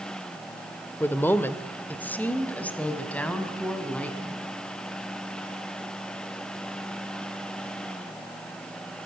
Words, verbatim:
For the moment, it seemed as though the downpour lightened.